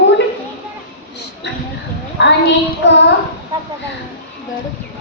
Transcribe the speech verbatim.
अनेक